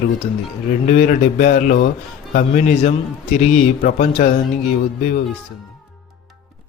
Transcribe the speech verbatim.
జరుగుతుంది. రెండు వేల డెబ్బై ఆరులో కమ్యూనిజం తిరిగి ప్రపంచానికి ఉద్భవిస్తుంది.